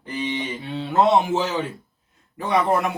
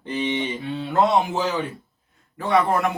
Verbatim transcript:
Eh, mm, no mwoyo ri. Ndoka ko na